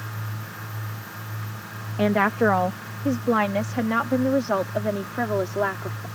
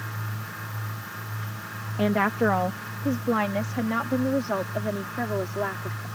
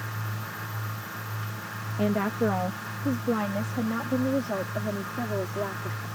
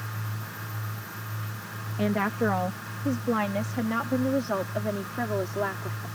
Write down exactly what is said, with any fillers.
And after all, his blindness had not been the result of any frivolous lack of